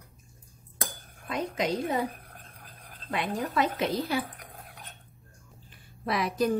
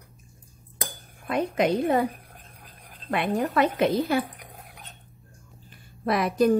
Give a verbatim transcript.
Khuấy kỹ lên, bạn nhớ khuấy kỹ ha. Và trên